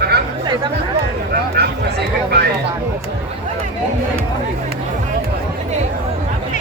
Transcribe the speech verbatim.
ใส่ซ้ำน้ำสีขึ้นไป